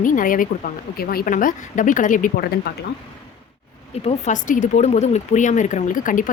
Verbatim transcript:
பண்ணி நிறையவே கொடுப்பாங்க. ஓகேவா? இப்போ நம்ம டபுள் கலரில் எப்படி போடுறதுன்னு பார்க்கலாம். இப்போது ஃபஸ்ட்டு இது போடும்போது உங்களுக்கு புரியாமல் இருக்கிறவங்களுக்கு கண்டிப்பாக